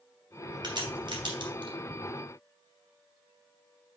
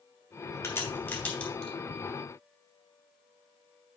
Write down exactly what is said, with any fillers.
(no speech)